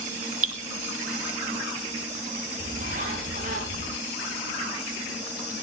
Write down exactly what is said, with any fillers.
(no speech)